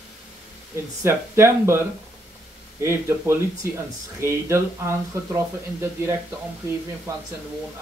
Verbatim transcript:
In september heeft de politie een schedel aangetroffen in de directe omgeving van zijn woonoord.